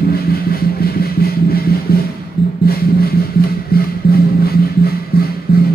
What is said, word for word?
(no speech)